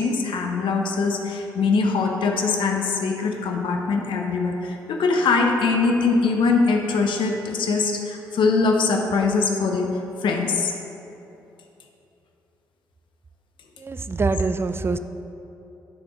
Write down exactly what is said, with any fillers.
hamhouses, mini hot tubs, and a secret compartment everywhere. You could hide anything, even a treasure chest full of surprises for the friends. Yes, that is also